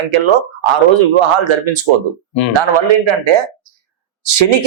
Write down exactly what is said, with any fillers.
సంఖ్యలో ఆ రోజు వివాహాలు జరిపించుకోవద్దు. దానివల్ల ఏంటంటే శనికి